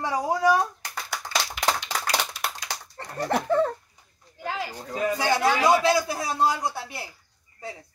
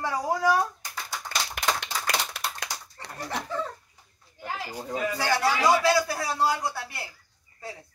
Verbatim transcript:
Número uno. Se ganó, no, pero usted se ganó algo también. Espérense.